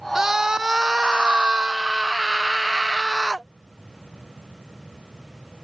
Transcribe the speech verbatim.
(no speech)